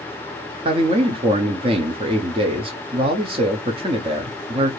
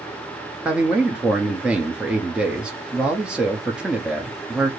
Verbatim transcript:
Having waited for him in vain for eighty days, Raleigh sailed for Trinidad, where